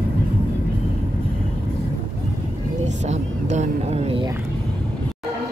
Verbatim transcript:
This Upton area.